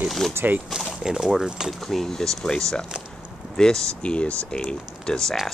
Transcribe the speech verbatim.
it will take in order to clean this place up. This is a disaster.